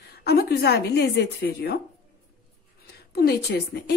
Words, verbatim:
Ama güzel bir lezzet veriyor. Bunu da içerisine